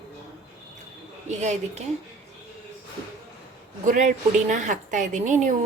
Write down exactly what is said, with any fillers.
ಈಗ ಇದಕ್ಕೆ ಗುರೆಳ್ಳು ಪುಡಿನ ಹಾಕ್ತಾಯಿದ್ದೀನಿ. ನೀವು